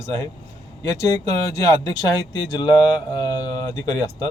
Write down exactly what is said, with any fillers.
आहे. याचे एक जे अध्यक्ष आहेत ते जिल्हा अधिकारी असतात